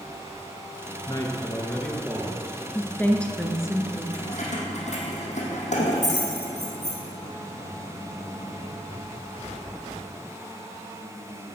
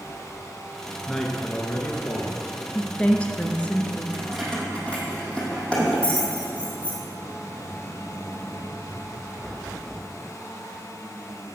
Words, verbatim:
Make her already full. He thanked them simply.